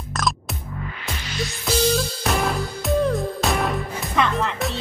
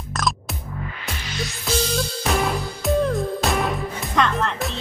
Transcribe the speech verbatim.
สวัสดี